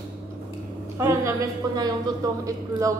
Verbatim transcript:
Kaya na-miss ko na yung totoong itlog.